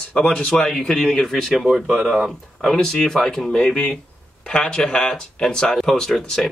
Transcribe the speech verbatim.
a bunch of swag. You could even get a free skimboard, but um, I'm going to see if I can maybe patch a hat and sign a poster at the same time.